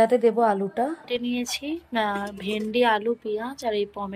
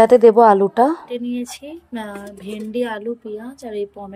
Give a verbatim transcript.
তাতে দেবো আলুটা নিয়েছি, ভেন্ডি, আলু, পেঁয়াজ আর এই